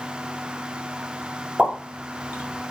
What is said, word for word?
(no speech)